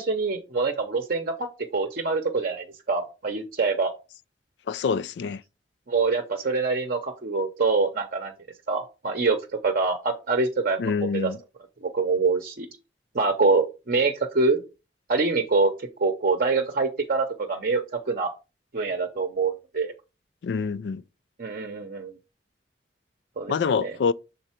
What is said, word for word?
初にもうなんかもう路線がパッてこう決まるとこじゃないですか。まあ言っちゃえば。あ、そうですね。もうやっぱそれなりの覚悟と、なんかなんていうんですか、まあ意欲とかが あ, ある人がやっぱこう目指すところだと僕も思うし、まあこう、明確、ある意味こう結構こう大学入ってからとかが明確な分野だと思うので。うんうん。うんうんうん。そうですね。まあでも、こう